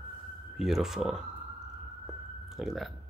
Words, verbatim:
Beautiful. Look at that.